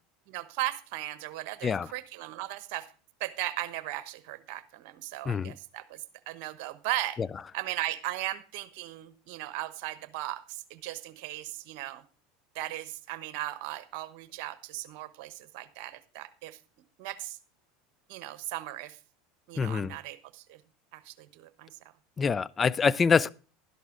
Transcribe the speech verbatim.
you know, class plans or whatever the Yeah. curriculum and all that stuff. But that I never actually heard back from them. So I Mm. guess that was a no go. But Yeah. I mean, I, I am thinking, you know, outside the box eh, just in case, you know, that is, I mean, I'll, I, I'll reach out to some more places like that. If that, if next, you know, summer, if, you know, I'm Mhm. not able to actually do it myself. Yeah, I th I think that's